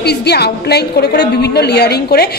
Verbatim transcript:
piece দিয়ে outline করে করে বিভিন্ন লেয়ারিং করে